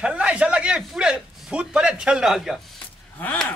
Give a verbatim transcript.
खेलना ऐसा लगे पूरे भूत प्रेत खेल रहा है। हाँ